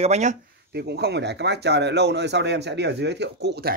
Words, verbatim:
các bác nhá. Thì cũng không phải để các bác chờ đợi lâu nữa, sau đây em sẽ đi ở giới thiệu cụ thể